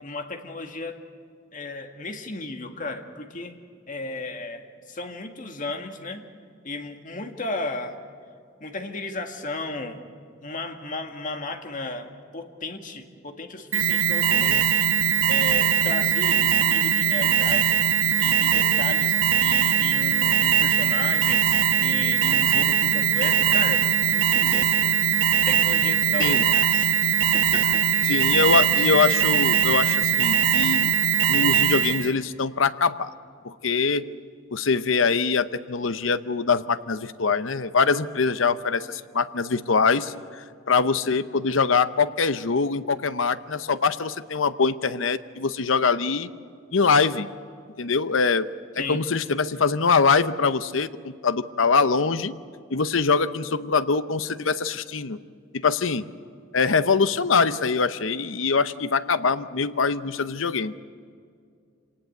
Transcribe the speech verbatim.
uma tecnologia é, nesse nível, cara, porque é, são muitos anos, né? E muita, muita renderização, uma, uma, uma máquina potente, potente o suficiente para você é, trazer esse nível de realidade e detalhes em, em um personagem, em, em um jogo por completo, cara, muito louco. A tecnologia tá louca. Sim, eu, eu acho, eu acho assim que os videogames eles estão para acabar, porque você vê aí a tecnologia do, das máquinas virtuais, né? Várias empresas já oferecem essas máquinas virtuais para você poder jogar qualquer jogo em qualquer máquina, só basta você ter uma boa internet e você joga ali em live, entendeu? É, é como se eles estivessem fazendo uma live para você do computador que está lá longe e você joga aqui no seu computador como se você estivesse assistindo. Tipo assim, é revolucionário isso aí, eu achei, e eu acho que vai acabar meio com a indústria dos videogames.